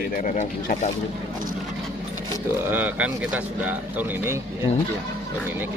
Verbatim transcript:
Di daerah wisata gitu. Itu uh, kan kita sudah tahun ini, hmm. ya, tahun ini